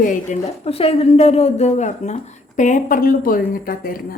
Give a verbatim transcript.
ആയിട്ടുണ്ട്. പക്ഷേ ഇതിൻ്റെ ഒരു ഇത് പറഞ്ഞാൽ പേപ്പറിൽ പൊതിഞ്ഞിട്ടാണ് തരുന്നത്.